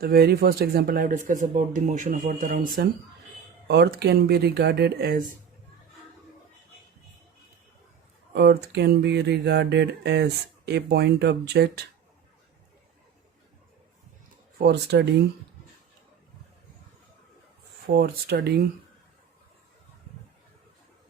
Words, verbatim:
The very first example I have discussed about the motion of Earth around Sun. Earth can be regarded as Earth can be regarded as a point object for studying for studying